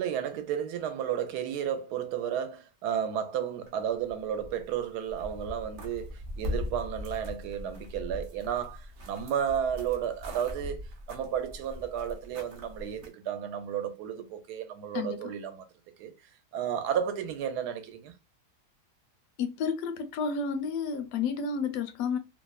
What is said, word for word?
இல்ல எனக்கு தெரிஞ்சு நம்மளோட கெரியர பொறுத்தவர, அ மத்தவங்க அதாவது நம்மளோட பெற்றோர்கள் அவங்கலாம் வந்து எதிர்ப்பாங்கன்லாம் எனக்கு நம்பிக்கை இல்ல. ஏன்னா, நம்மளோட அதாவது நம்ம படிச்சு வந்த காலத்திலேயே வந்து நம்மள ஏத்துக்கிட்டாங்க. நம்மளோட பொழுதுபோக்கையே நம்மளோட கண்டிப்பா. தொழிலா மாத்துறதுக்கு. அ அத பத்தி நீங்க என்ன நெனைக்கிறீங்க? இப்ப இருக்கிற பெற்றோர்கள் வந்து பண்ணிட்டு தான் வந்துட்டு இருக்காங்க.